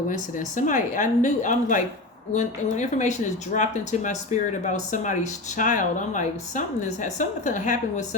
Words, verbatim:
coincidence. Somebody, I knew, I'm like, when when information is dropped into my spirit about somebody's child, I'm like, something is something happened with somebody.